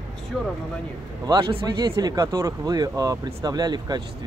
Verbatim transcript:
Все равно на них. Ваши свидетели, которых вы э, представляли в качестве